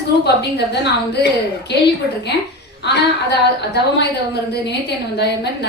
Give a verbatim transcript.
Group அப்படிங்கறத நான் வந்து கேள்விப்பட்டிருக்கேன். ஆனா அத தவமாய் தவம் இருந்து நினைத்தேன் வந்தா இது மாதிரி